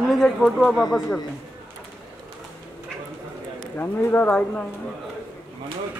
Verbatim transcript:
जानवी एक फोटो आप वापस कर दें। जानवी इधर आएगा ना।